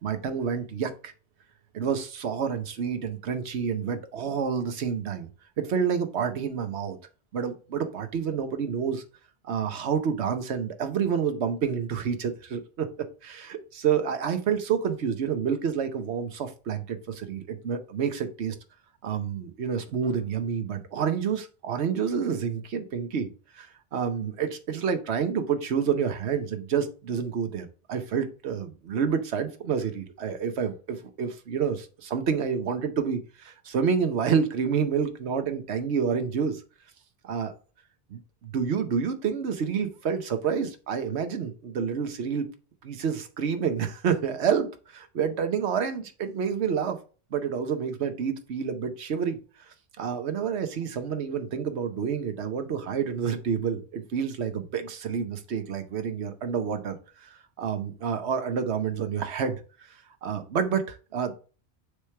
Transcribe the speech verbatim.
My tongue went yuck. It was sour and sweet and crunchy and wet all the same time. It felt like a party in my mouth, but a, but a party where nobody knows uh, how to dance and everyone was bumping into each other. So I, I felt so confused. You know, milk is like a warm, soft blanket for cereal. It ma- makes it taste, um, you know, smooth and yummy. But orange juice, orange juice is zinky and pinky. Um, it's it's like trying to put shoes on your hands. It just doesn't go there. I felt a little bit sad for my cereal. I, if I if if you know s- something I wanted to be swimming in wild creamy milk, not in tangy orange juice. Uh, do you do you think the cereal felt surprised? I imagine the little cereal pieces screaming, "Help! We're turning orange!" It makes me laugh, but it also makes my teeth feel a bit shivery. Uh, whenever I see someone even think about doing it, I want to hide under the table. It feels like a big silly mistake, like wearing your underwater um, uh, or undergarments on your head. Uh, but but uh,